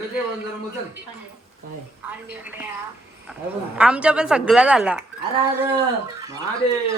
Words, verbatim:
आमच्या पण सगळा झाला.